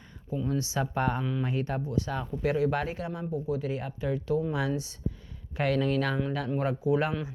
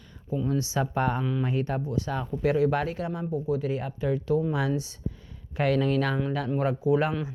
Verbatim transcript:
kung unsa pa ang mahitabo sa ako. Pero ibalik naman po ko diri after two months kay nanginahanglan murag kulang